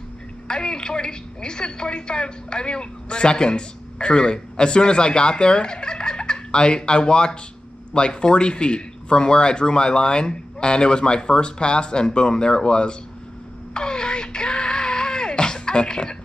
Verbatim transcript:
I mean, forty. You said forty-five. I mean, seconds. Or, truly, as soon as I got there, I I walked like forty feet from where I drew my line, and it was my first pass, and boom, there it was. Oh my gosh! I can.